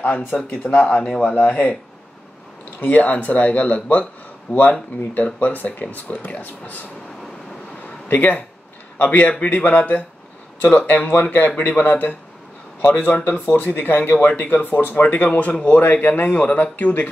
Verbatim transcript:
Answer कितना आने वाला है, ये आंसर आएगा लगभग वन मीटर पर सेकेंड स्क्वायर के आसपास। ठीक है, अभी एफबीडी बनाते हैं। चलो एम वन का एफबीडी बनाते हैं। हॉरिजॉन्टल फोर्स ही दिखाएंगे, वर्टिकल फोर्स, वर्टिकल मोशन हो रहा है क्या, नहीं हो रहा ना, क्यों दिख